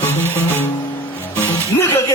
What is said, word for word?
Nigga,